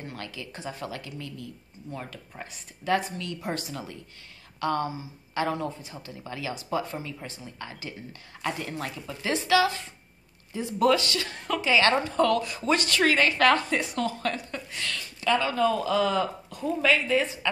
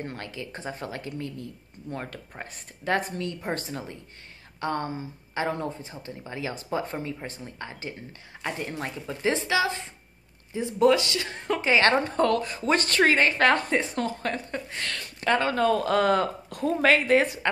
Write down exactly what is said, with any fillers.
didn't like it because I felt like it made me more depressed. That's me personally. Um, I don't know if it's helped anybody else, but for me personally, I didn't. I didn't like it. But this stuff, this bush, okay, I don't know which tree they found this on. I don't know uh, who made this. I